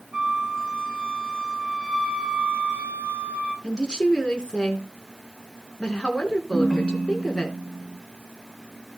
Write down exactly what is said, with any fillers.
And did she really say, but how wonderful of her to think of it?